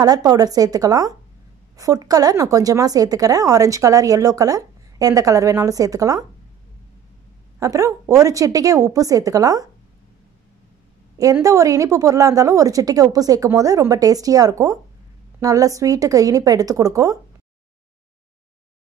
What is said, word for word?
Colour powder சேர்த்துக்கலாம். Food colour நான் கொஞ்சமாக சேர்த்துக்கிறேன். ஆரஞ்சு கலர், எல்லோ கலர், எந்த கலர் வேணாலும் சேர்த்துக்கலாம். அப்புறம் ஒரு சிட்டிகை உப்பு சேர்த்துக்கலாம். எந்த ஒரு இனிப்பு பொருளாக இருந்தாலும் ஒரு சிட்டிகை உப்பு சேர்க்கும் போது ரொம்ப டேஸ்டியாக இருக்கும். நல்ல ஸ்வீட்டுக்கு இனிப்பை எடுத்து கொடுக்கும்.